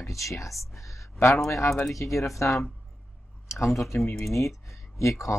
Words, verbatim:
چی هست. برنامه اولی که گرفتم همونطور که میبینید یک